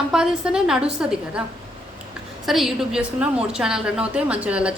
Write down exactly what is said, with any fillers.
సంపాదిస్తేనే నడుస్తుంది కదా. సరే యూట్యూబ్ చేసుకున్నా మూడు ఛానల్ రన్ అవుతాయి, మంచిగా